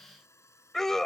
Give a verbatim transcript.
Ugh.